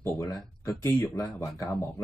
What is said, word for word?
部嘅咧個肌肉咧橫膈膜